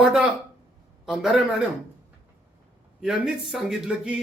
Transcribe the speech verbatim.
आता आमदार मॅडम यांनीच सांगितलं की